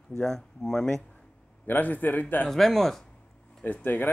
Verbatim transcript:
Ya, mami. Gracias, Tierrita. Nos vemos. Este, gracias.